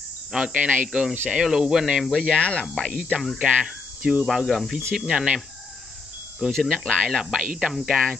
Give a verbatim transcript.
Rồi cây này Cường sẽ giao lưu với anh em với giá là bảy trăm k chưa bao gồm phí ship nha anh em. Cường xin nhắc lại là bảy trăm k